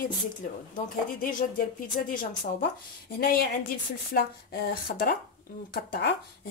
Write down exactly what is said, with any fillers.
زيت العود. دونك هذه ديجا ديال البيتزا ديجا مصاوبه. هنايا عندي الفلفله خضراء مقطعه،